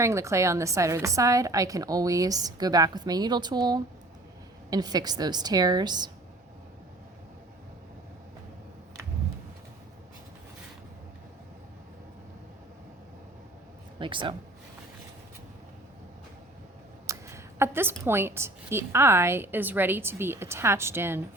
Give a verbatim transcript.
the clay on this side or the side, I can always go back with my needle tool and fix those tears. Like so. At this point, the eye is ready to be attached in